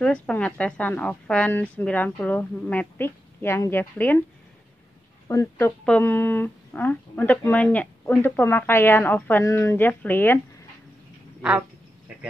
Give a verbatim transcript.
Asus pengetesan oven sembilan puluh Matic yang Javelin. Untuk pem uh, untuk menye, untuk pemakaian oven Javelin,